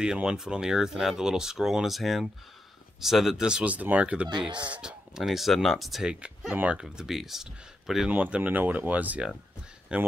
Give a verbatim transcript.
and one foot on the earth and had the little scroll in his hand, said that this was the mark of the beast. And he said not to take the mark of the beast. But he didn't want them to know what it was yet. And